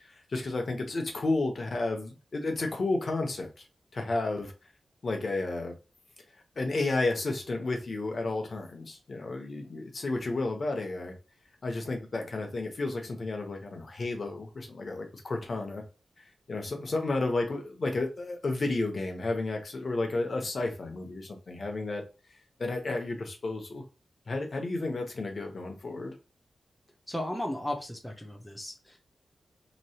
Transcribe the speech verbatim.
Just 'cause I think it's it's cool to have it it's a cool concept to have, like, a, uh an AI assistant with you at all times, you know? You you say what you will about AI, I just think that that kinda thing, it feels like something out of, like, I don't know, Halo or something like that, like, with Cortana. You know, something something out of, like w like a a a video game, having acce or like a a sci-fi movie or something, having that that at at your disposal. How do how do you think that's gonna go going forward? So I'm on the opposite spectrum of this.